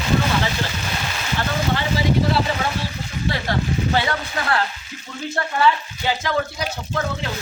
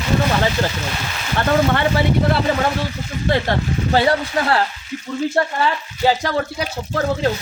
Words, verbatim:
मानाची रचना होती. आता बरं महानपालिकेबरोबर आपल्या मनामध्ये प्रश्न सुद्धा येतात. पहिला प्रश्न हा की पूर्वीच्या काळात याच्यावरती काय छप्पर वगैरे